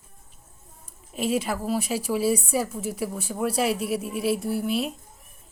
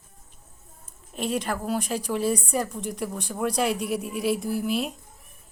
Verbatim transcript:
এই যে ঠাকুরমশাই চলে এসছে আর পুজোতে বসে পড়েছে, আর এদিকে দিদির এই দুই মেয়ে